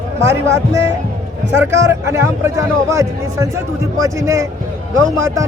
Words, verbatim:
મારી વાતને સરકાર અને આમ પ્રજાનો અવાજ એ સંસદ સુધી પહોંચીને ગૌ માતા